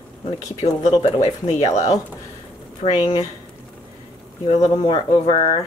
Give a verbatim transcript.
I'm going to keep you a little bit away from the yellow. Bring you a little more over